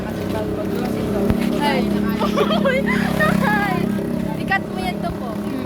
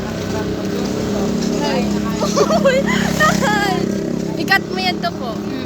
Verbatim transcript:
Ay. Ikat mo yan to po.